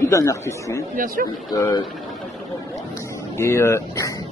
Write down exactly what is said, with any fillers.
Une dernière question. Bien sûr. Euh, et euh,